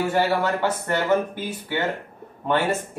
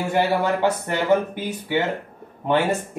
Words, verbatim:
हो जाएगा हमारे पास सेवन पी स्क्वायर माइनस